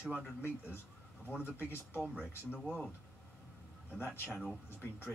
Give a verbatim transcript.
two hundred metres of one of the biggest bomb wrecks in the world. And that channel has been